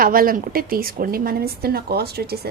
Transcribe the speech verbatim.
కావాలనుకుంటే తీసుకోండి. మనం ఇస్తున్న కాస్ట్ వచ్చేసి